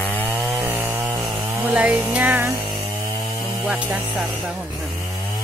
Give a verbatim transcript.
mulainya membuat dasar bangunan.